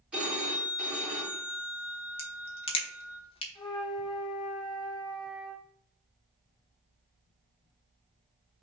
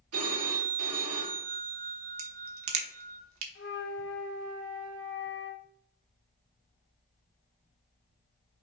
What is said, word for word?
(no speech)